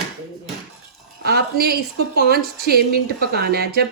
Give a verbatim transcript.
आपने इसको पाँच छः मिनट पकाना है। जब